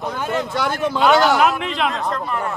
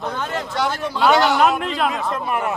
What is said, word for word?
कर्मचारी को मारा, नाम नहीं जाना।